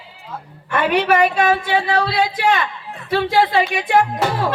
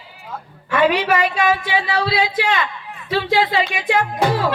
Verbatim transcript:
आम्ही बायका आमच्या नवऱ्याच्या तुमच्यासारख्याच्या